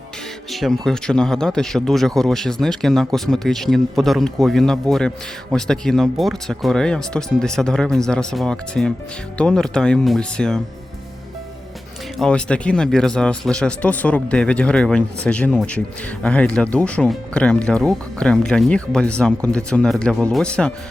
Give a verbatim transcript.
Ще вам хочу нагадати, що дуже хороші знижки на косметичні подарункові набори. Ось такий набор, це Корея, сто сімдесят гривень зараз в акції. Тонер та емульсія. А ось такий набір зараз лише сто сорок дев'ять гривень, це жіночий. Гель для душу, крем для рук, крем для ніг, бальзам, кондиціонер для волосся,